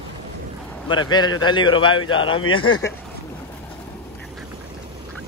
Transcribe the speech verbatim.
मेरा फिर जो थैली करो भाई जा रहा हूँ